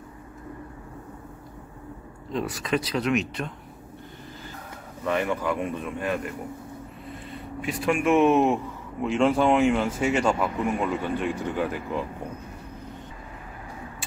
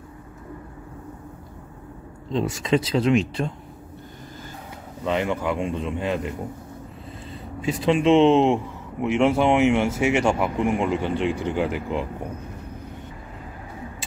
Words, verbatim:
스크래치가 좀 있죠. 라이너 가공도 좀 해야 되고, 피스톤도 뭐 이런 상황이면 세 개 다 바꾸는 걸로 견적이 들어가야 될 것 같고,